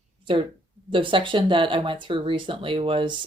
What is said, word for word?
there, the section that I went through recently was